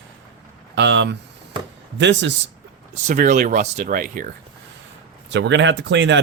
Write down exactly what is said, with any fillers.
Um, this is severely rusted right here. So we're going to have to clean that